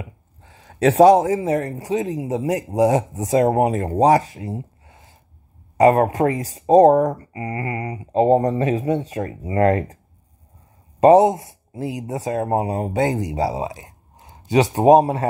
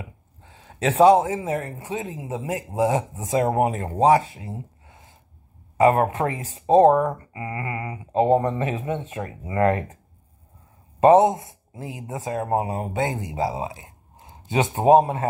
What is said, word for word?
It's all in there, including the mikveh, the ceremonial washing of a priest or mm, a woman who's menstruating, right? Both need the ceremonial bathing, by the way. Just the woman has